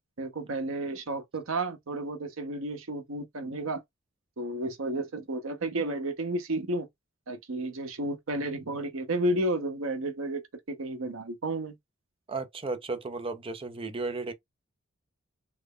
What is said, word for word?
मेरे को पहले शौक तो था थोड़े बहुत ऐसे वीडियो शूट वूट करने का, तो इस वजह से सोचा था कि अब एडिटिंग भी सीख लूँ, ताकि ये जो शूट पहले रिकॉर्ड किए थे वीडियोज़ उनको एडिट वेडिट करके कहीं पे डाल पाऊँ मैं। अच्छा, अच्छा, तो मतलब जैसे वीडियो एडिटिंग